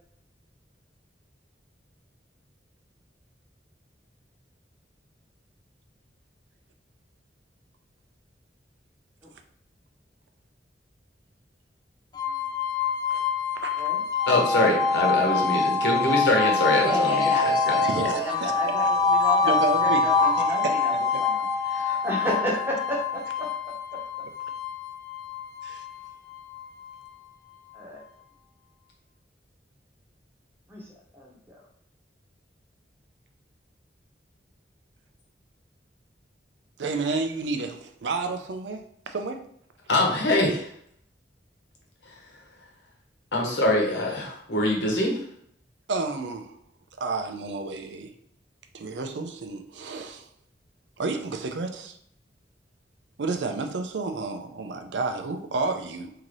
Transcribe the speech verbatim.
Oh, sorry, I, I was muted. Can, can we start again? Sorry, I was on mute. I forgot. No, that was me. Alright. Reset and go. Hey man, you need a ride or somewhere? Somewhere? Um, hey. I'm sorry, uh, were you busy? Um, I'm on my way to rehearsals and... Are you smoking cigarettes? What is that, menthol? Oh, oh my God, who are you?